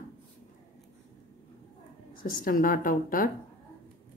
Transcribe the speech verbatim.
system dot out dot